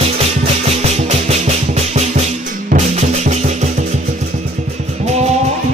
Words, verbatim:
(no speech)